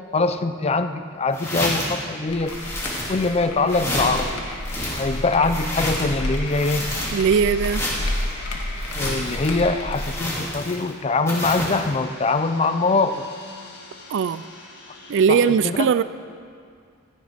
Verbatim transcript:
خلاص انت عندك عديتي اول خطوه اللي هي كل ما يتعلق بالعربي. هيبقى عندك حاجه ثانيه اللي هي ايه؟ اللي هي ده اللي هي حساسيه الطريق والتعامل مع الزحمه والتعامل مع المواقف. اه اللي هي صح كده؟ المشكله